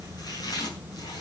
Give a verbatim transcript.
(no speech)